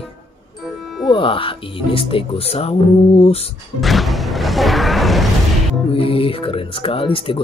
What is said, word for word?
Wah, ini Stegosaurus. Wih, keren sekali Stegosaurus.